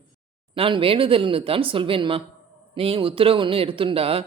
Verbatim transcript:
நான் வேண்டுதல்னு தான் சொல்வேன்மா. நீ உத்தரவுன்னு எடுத்துண்டா